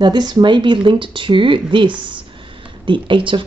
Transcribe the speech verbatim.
Now this may be linked to this, the Eight of